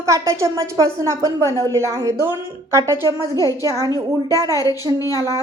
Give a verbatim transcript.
काटा चम्मच पासून आपण बनवलेला आहे. दोन काटा चम्मच घ्यायचे आणि उलट्या डायरेक्शनने याला